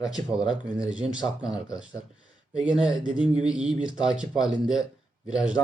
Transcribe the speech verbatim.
rakip olarak önereceğim Safkan arkadaşlar. Ve yine dediğim gibi iyi bir takip halinde virajdan